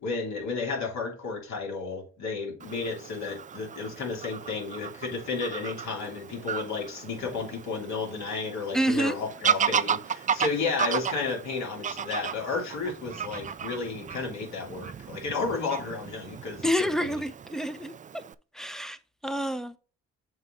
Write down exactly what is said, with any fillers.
when when they had the hardcore title, they made it so that it was kind of the same thing. You could defend it at any time, and people would like sneak up on people in the middle of the night or like mm-hmm. they were off golfing. So yeah, it was kind of paying homage to that. But R-Truth was like really kind of made that work. Like it all revolved around him because it really did. Uh,